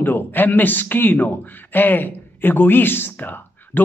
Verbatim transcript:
è meschino, è egoista.